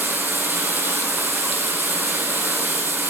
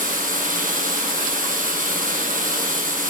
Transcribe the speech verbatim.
(no speech)